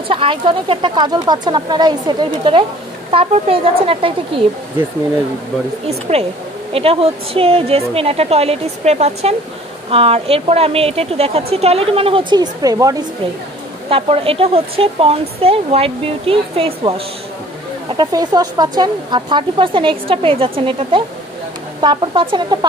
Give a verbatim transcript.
আচ্ছা আইকনিক একটা কাজল পাচ্ছেন আপনারা এই সেটের ভিতরে। তারপর পেয়ে যাচ্ছেন একটা এটা কি জেসমিনের বডি স্প্রে, এটা হচ্ছে জেসমিন একটা টয়লেট স্প্রে পাচ্ছেন। আর এরপর আমি এটা একটু দেখাচ্ছি, টয়লেট মানে হচ্ছে স্প্রে বডি স্প্রে। তারপর এটা হচ্ছে পন্ডসের হোয়াইট বিউটি ফেস ওয়াশ, একটা ফেস ওয়াশ পাচ্ছেন আর থার্টি পার্সেন্ট এক্সট্রা পেয়ে যাচ্ছেন এটাতে। তারপর পাচ্ছেন একটা